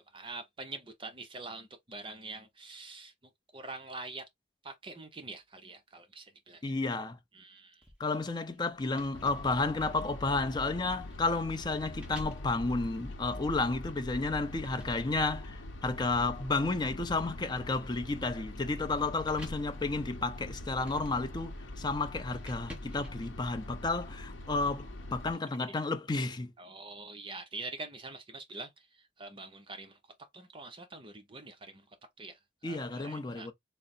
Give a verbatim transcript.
uh, penyebutan istilah untuk barang yang kurang layak pakai mungkin ya kali ya kalau bisa dibilang. Iya. Hmm. Kalau misalnya kita bilang uh, bahan, kenapa kok bahan? Soalnya kalau misalnya kita ngebangun uh, ulang itu biasanya nanti harganya, harga bangunnya itu sama kayak harga beli kita sih. Jadi total-total kalau misalnya pengen dipakai secara normal itu sama kayak harga kita beli bahan bakal uh, bahkan kadang-kadang lebih. Oh iya, artinya tadi kan misalnya Mas Dimas bilang uh, bangun Karimun Kotak tuh kalau nggak salah tahun dua ribuan ya Karimun Kotak tuh ya. Iya, uh, Karimun dua ribu.